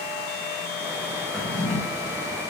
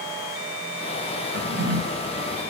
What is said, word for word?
(no speech)